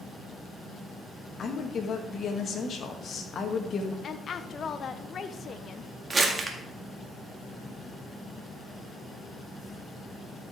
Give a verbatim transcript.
I would give up the unessentials. I would give up... And after all that racing and...